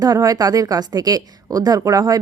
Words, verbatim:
উদ্ধার হয় তাদের কাছ থেকে। উদ্ধার করা হয়